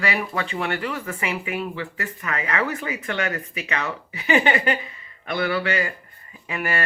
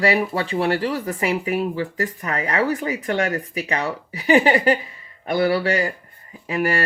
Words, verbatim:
Then what you want to do is the same thing with this tie. I always like to let it stick out a little bit, and then